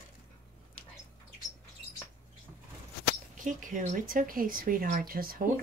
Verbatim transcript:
Kiku, it's okay, sweetheart. Just hold